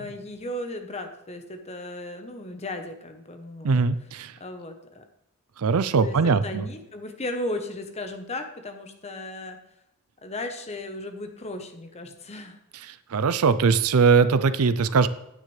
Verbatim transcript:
Ее брат, то есть это, ну, дядя, как бы, мужа. Мгм. А, вот. То Хорошо, есть вот понятно. они, как бы, в первую очередь, скажем так, потому что дальше уже будет проще, мне кажется. Хорошо, то есть, э, это такие, ты скаж